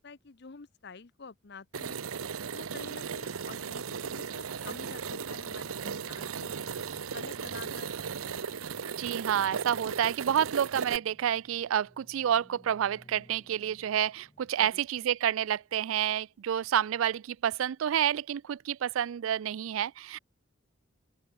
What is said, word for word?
लगता है कि जो हम स्टाइल को अपनाते हैं, वो कहीं न कहीं ऑथेंटिसिटी की कमी ना कर पाए हमारी पहचान को, अलग बनाकर रखे। जी हाँ, ऐसा होता है कि बहुत लोग का मैंने देखा है कि अब किसी और को प्रभावित करने के लिए जो है, कुछ ऐसी करेक्ट। चीज़ें करने लगते हैं, जो सामने वाले की पसंद तो है, लेकिन खुद की पसंद नहीं है।